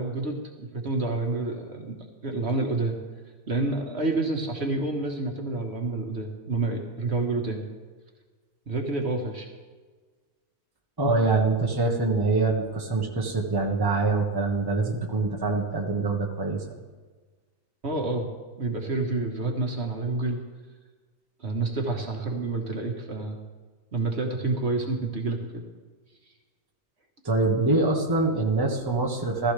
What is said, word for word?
جدد بيعتمدوا على العمله القدام، لان اي بزنس عشان يقوم لازم يعتمد على العمله القدام انهم يرجعوا يقولوا تاني، غير كده يبقى هو فاشل. اه يعني انت شايف ان هي القصه مش قصه يعني دعايه والكلام ده، لازم تكون انت فعلا بتقدم جوده كويسه. اه اه يبقى في ريفيوهات مثلا على جوجل، الناس تبحث عن خرج جوجل تلاقيك، فلما تلاقي تقييم كويس ممكن تجيلك وكده. طيب ليه اصلا الناس في مصر فعلا